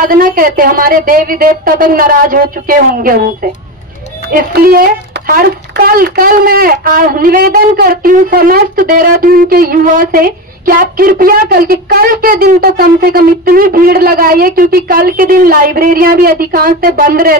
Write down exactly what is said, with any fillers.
साधना कहते, हमारे देवी देवता तक नाराज हो चुके होंगे उनसे। इसलिए हर कल कल मैं निवेदन करती हूँ समस्त देहरादून के युवा से कि आप कृपया कल के कल के दिन तो कम से कम इतनी भीड़ लगाइए, क्योंकि कल के दिन लाइब्रेरियां भी अधिकांश से बंद रहती